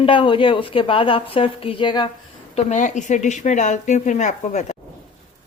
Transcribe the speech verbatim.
ठंडा हो जाए उसके बाद आप सर्व कीजिएगा। तो मैं इसे डिश में डालती हूँ, फिर मैं आपको बता